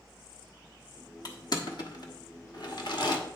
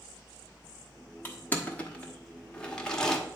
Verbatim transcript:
(no speech)